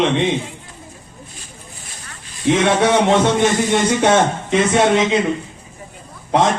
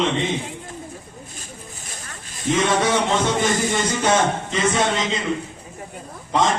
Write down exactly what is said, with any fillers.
ఈ రకంగా మోసం చేసి చేసి కేసీఆర్ వీకిండు.